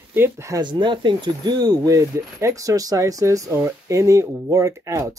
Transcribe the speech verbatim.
It has nothing to do with exercises or any workout.